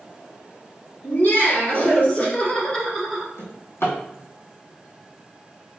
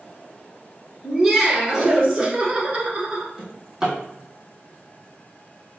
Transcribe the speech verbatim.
Nie!